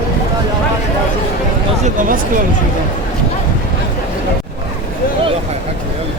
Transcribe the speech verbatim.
Nasıl namaz kılalım şuradan.